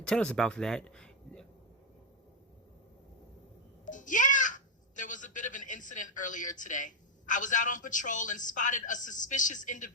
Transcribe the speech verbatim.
Tell us about that. Yeah, there was a bit of an incident earlier today. I was out on patrol and spotted a suspicious individual.